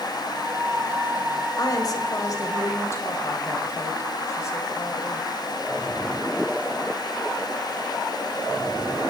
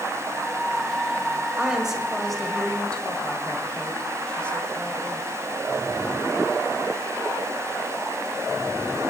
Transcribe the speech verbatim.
I am surprised to hear you talk like that, Kate, she said quietly.